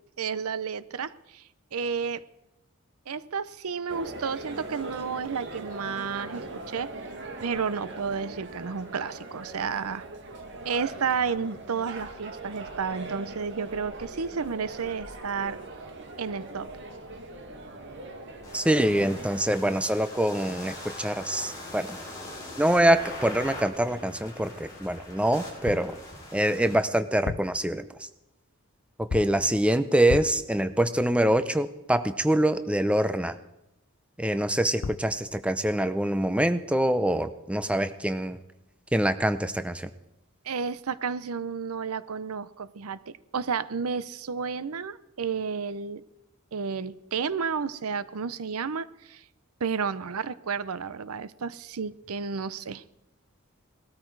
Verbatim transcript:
es la letra. Eh, esta sí me gustó, siento que no es la que más escuché, pero no puedo decir que no es un clásico. O sea, esta en todas las fiestas está, entonces yo creo que sí se merece estar en el top. Sí, entonces, bueno, solo con escuchar, bueno, no voy a c- ponerme a cantar la canción porque, bueno, no, pero es, es bastante reconocible, pues. Ok, la siguiente es en el puesto número ocho, Papi Chulo de Lorna. Eh, no sé si escuchaste esta canción en algún momento o no sabes quién, quién la canta esta canción. Esta canción no la conozco, fíjate. O sea, me suena el, el tema, o sea, ¿cómo se llama? Pero no la recuerdo, la verdad. Esta sí que no sé.